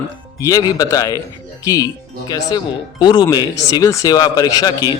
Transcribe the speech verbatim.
ये भी बताए कि कैसे वो पूर्व में सिविल सेवा परीक्षा की